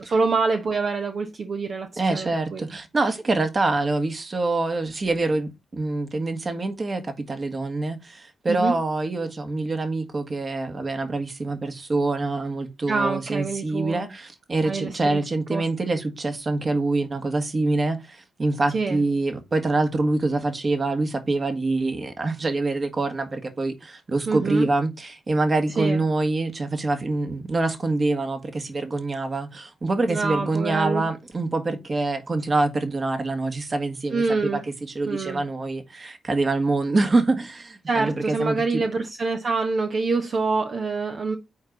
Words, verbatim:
Solo male puoi avere da quel tipo di Eh relazione, per certo. cui No, sai che in realtà l'ho visto sì è vero, mhmm, tendenzialmente capita alle donne, Mh-mh. però io c'ho un migliore amico che vabbè è una bravissima persona, Ah molto okay, quindi tu sensibile e hai rece cioè l'esperienza opposta. recentemente gli è successo anche a lui una cosa simile. Sì. Infatti poi tra l'altro lui cosa faceva? Lui sapeva di cioè di avere le corna perché poi lo Mh-mh. scopriva e magari con Sì. noi, cioè faceva fi mhmm, lo nascondeva, no, perché si vergognava. Un po' perché si No, poverello. vergognava, un po' perché continuava a perdonarla, no, ci stava insieme, sapeva Mh, che se ce lo diceva a mh. noi cadeva il mondo. Anche Certo, perché se siamo magari le tutti persone sanno che io so, uhm